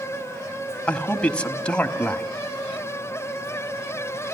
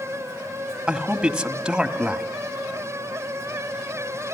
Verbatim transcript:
I hope it's a dark life.